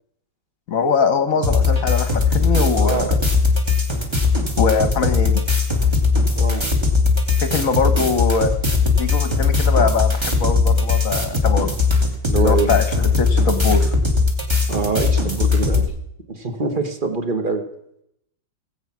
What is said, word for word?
ما هو هو معظم افلام فعلا احمد حلمي و... اه. ومحمد هنيدي. اه. في فيلم برضو بيجي قدامي كده بقى بقى بحبه قوي برضه بقعد اتابعه برضه، اللي اللي هو هو بتاع ايه؟ اتش دبور. اه اتش دبور جامد قوي. اتش دبور جامد قوي.